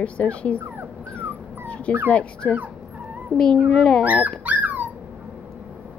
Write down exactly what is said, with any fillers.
So she's she just likes to be in your lap.